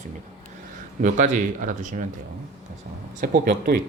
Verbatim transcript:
있습니다. 몇 가지 알아두시면 돼요. 그래서 세포벽도 있고